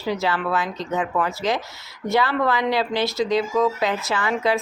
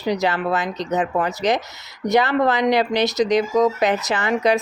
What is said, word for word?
जाम्बवान के घर पहुंच गए। जाम्बवान ने अपने इष्ट देव को पहचान कर